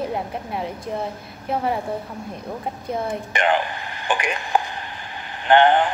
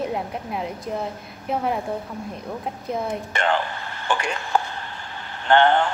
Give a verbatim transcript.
làm cách nào để chơi, chứ không phải là tôi không hiểu cách chơi. Ok. Now